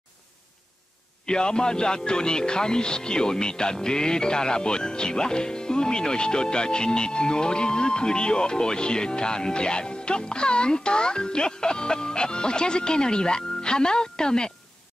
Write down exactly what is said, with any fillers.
山里に紙すきを見たデータラぼっちは海の人たちに海苔作りを教えたんじゃと。本当？お茶漬け海苔は浜乙女。